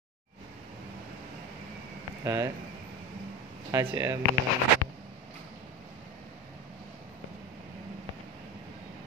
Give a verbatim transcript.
Đấy, hai chị em